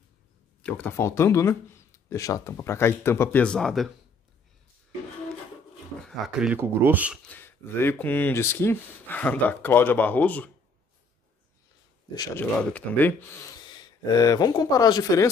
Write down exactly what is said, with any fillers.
Que é o que tá faltando, né? Deixar a tampa pra cá e tampa pesada. Acrílico grosso. Veio com um disquinho da Cláudia Barroso. Deixar de lado aqui também. É, vamos comparar as diferenças.